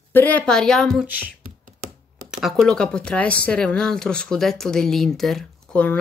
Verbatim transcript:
Prepariamoci a quello che potrà essere un altro scudetto dell'Inter con